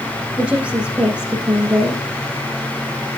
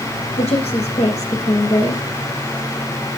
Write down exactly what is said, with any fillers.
The gypsy's face became grave.